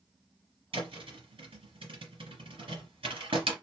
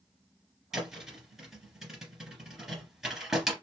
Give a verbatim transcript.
(no speech)